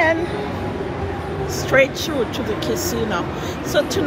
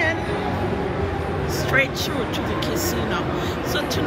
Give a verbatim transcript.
Straight through to the casino. So tonight